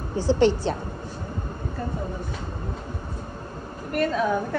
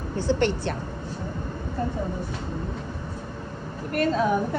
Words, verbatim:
也是被讲。刚才的这边呃。